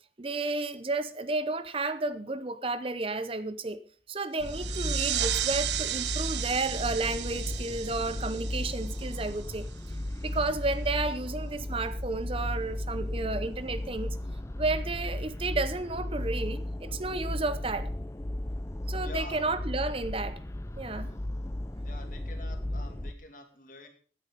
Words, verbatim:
They just they don't have the good vocabulary, as I would say. So they need to read books where to improve their uh, language skills or communication skills, I would say. Because when they are using the smartphones or some uh, internet things, where they if they doesn't know to read, it's no use of that. So they Yeah, cannot learn in that. Yeah. yeah, they cannot um they cannot learn